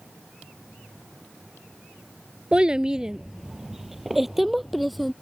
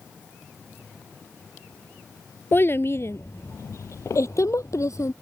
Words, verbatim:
Hola, miren, estamos presentando